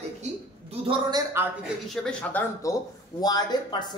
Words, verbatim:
দেখি দু ধরনের আর্টিকেল হিসেবে সাধারণত ওয়ার্ডের পার্সেন্টেজ